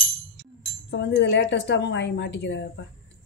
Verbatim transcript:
இப்போ வந்து இதை லேட்டஸ்ட்டாகவும் வாங்கி மாட்டிக்கிறாங்கப்பா.